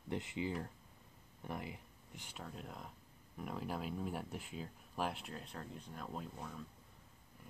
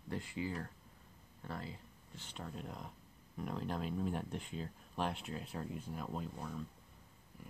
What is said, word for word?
this year that I just started, uh, no, I mean, maybe not this year, last year I started using that white worm,